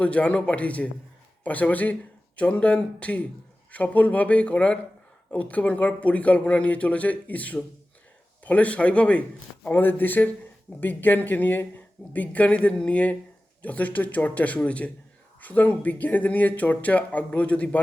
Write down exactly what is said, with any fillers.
যানও পাঠিয়েছে। পাশাপাশি চন্দ্রয়ান থ্রি সফলভাবে করার উৎক্ষেপণ করার পরিকল্পনা নিয়ে চলেছে ইসরো। ফলে স্বাভাবিকভাবেই আমাদের দেশের বিজ্ঞানকে নিয়ে, বিজ্ঞানীদের নিয়ে যথেষ্ট চর্চা শুরু হয়েছে। সুতরাং বিজ্ঞানীদের নিয়ে চর্চা, আগ্রহ যদি